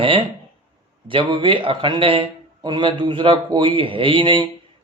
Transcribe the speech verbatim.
हैं जब वे अखंड हैं, उनमें दूसरा कोई है ही नहीं,